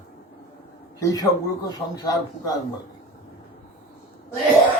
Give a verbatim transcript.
সেই সবগুলোকে সংসার ফুকার বলে।